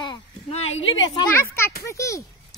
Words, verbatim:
না এগুলি বেসাম গাছ কাটবে কি